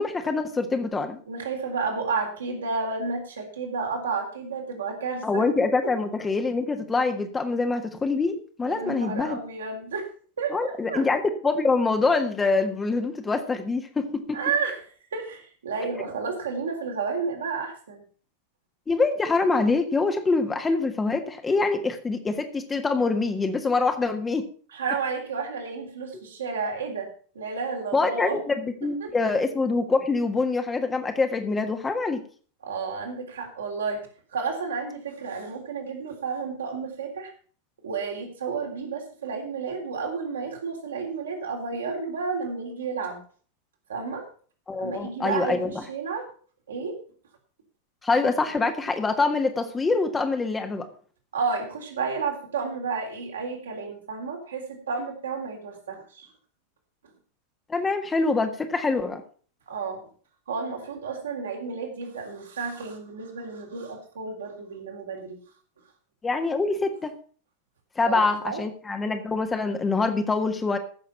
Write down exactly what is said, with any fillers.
احنا خدنا الصورتين بتوعنا. انا خايفه بقى بقع كده والماتشه كده قطع كده تبقى كارثه. هو انت اساسا متخيله ان انت تطلعي بالطقم زي ما هتدخلي بيه؟ ما لازم انا هيتبهدل. ابيض. انت عندك فوبيا من موضوع الهدوم تتوسخ دي. لا يبقى خلاص خلينا في الغوامق بقى احسن. يا بنتي حرام عليكي، هو شكله بيبقى حلو في الفواتح، ايه يعني اغسليه يا ستي، اشتري طقم وارميه، يلبسه مره واحده وارميه. حرام عليكي واحنا لاقيين فلوس في الشارع، ايه ده؟ لا اله الا ما انت عايزه الله. تلبسيه اسود وكحلي وبني وحاجات غامقه كده في عيد ميلاده، حرام عليكي. اه عندك حق والله. خلاص انا عندي فكره، انا ممكن اجيب له فعلا طقم فاتح ويتصور بيه بس في العيد ميلاد، واول ما يخلص العيد ميلاد اغيره بقى لما يجي يلعب، فاهمه؟ لما اه يجي بقى ايوه ايوه هيخش صح، يلعب. ايه هيبقى صح معاكي حق، يبقى طقم للتصوير وطقم للعب بقى. اه يخش بقى يلعب في الطقم بقى ايه اي كلام، فاهمه؟ بحيث الطقم بتاعه ما يتوسخش. تمام حلو برضه، فكره حلوه بقى. اه هو المفروض اصلا العيد ميلاد يبدا من الساعه كام بالنسبه لان دول اطفال برضه بيناموا بدري؟ يعني قولي ستة سبعة اه عشان احنا عندنا الجو مثلا النهار بيطول شويه.